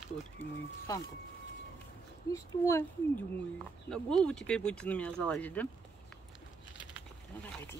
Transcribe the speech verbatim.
Что ты, мой самка? И что? На голову теперь будете на меня залазить, да? Ну давайте,